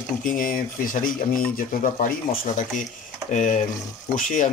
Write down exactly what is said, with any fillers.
কুকিংয়ে প্রেসারেই আমি যতটা পারি মশলাটাকে কষে